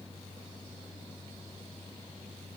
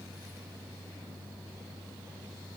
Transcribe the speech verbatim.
(no speech)